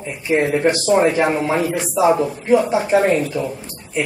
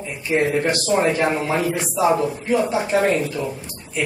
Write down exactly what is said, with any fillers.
è che le persone che hanno manifestato più attaccamento e